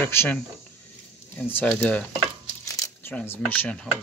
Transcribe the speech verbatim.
inside the transmission housing.